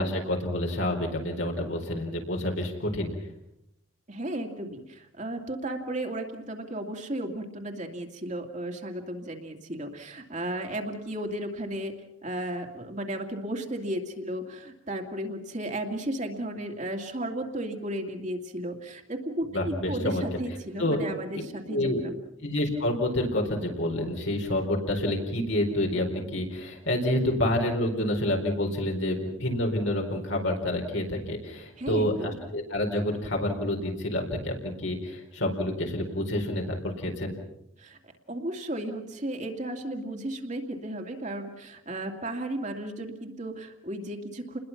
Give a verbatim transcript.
ভাষায় কথা বলে স্বাভাবিক। আপনি যেমনটা বলছিলেন যে বোঝা বেশ কঠিন। হ্যাঁ, একদমই। আ তো তারপরে ওরা কিন্তু আমাকে অবশ্যই অভ্যর্থনা জানিয়েছিল, অ স্বাগতম জানিয়েছিল। আ এমনকি ওদের ওখানে আ মানে আমাকে বসতে দিয়েছিল। তারপরে হচ্ছে অ্যা বিশেষ এক ধরনের অ্যা শরবত তৈরি করে এনে দিয়েছিল। তা কুকুরটা বাহ! কিন্তু বেশ ওদের চমৎকার। সাথেই ছিল। তো মানে আমাদের এই সাথেই যে, যখন আম এই যে শরবতের কথা যে বললেন, সেই শরবতটা আসলে কি দিয়ে তৈরি? আপনি কি অ্যা যেহেতু পাহাড়ের লোকজন আসলে আপনি বলছিলেন যে ভিন্ন, ভিন্ন রকম খাবার তারা খেয়ে থাকে। তো হ্যাঁ, একদম। আসলে তারা যখন খাবারগুলো দিচ্ছিল আপনাকে, আপনি কি সবগুলো কি আসলে বুঝে শুনে তারপর খেয়েছেন? অ্যা অবশ্যই হচ্ছে এটা আসলে বুঝে শুনেই খেতে হবে। কারণ আ পাহাড়ি মানুষজন কিন্তু ওই যে কিছুক্ষণ